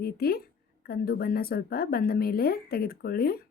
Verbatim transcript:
ರೀತಿ ಕಂದು ಬಣ್ಣ ಸ್ವಲ್ಪ ಬಂದ ಮೇಲೆ ತೆಗೆದುಕೊಳ್ಳಿ.